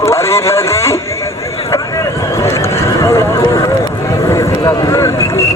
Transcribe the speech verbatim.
हरी नदी